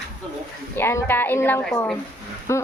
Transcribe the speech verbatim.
Yan, kain lang po.